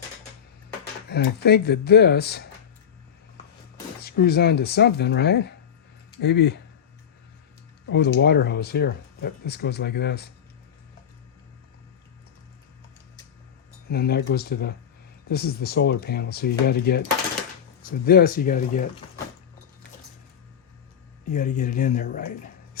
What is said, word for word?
And I think that this screws onto something, right? Maybe, oh, the water hose here. This goes like this. And then that goes to the, this is the solar panel. So you got to get, so this you got to get, you got to get it in there right.